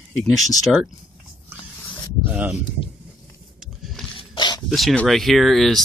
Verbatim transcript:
ignition start. Um, this unit right here is